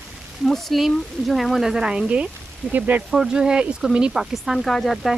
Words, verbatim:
मुस्लिम जो हैं वो नज़र आएंगे, क्योंकि ब्रेडफोर्ड जो है इसको मिनी पाकिस्तान कहा जाता है।